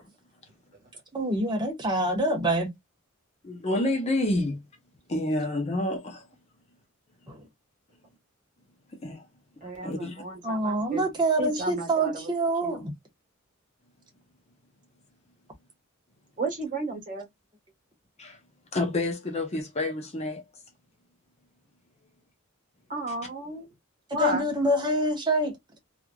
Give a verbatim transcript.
Oh, you had her piled up, babe. When they did. Yeah, don't. Yeah. Oh, look at her. She's so cute. What'd she bring them, Tara? A basket of his favorite snacks. Oh. Did they do the little handshake?